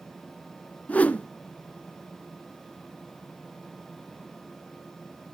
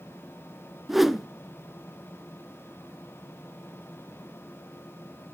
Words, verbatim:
(no speech)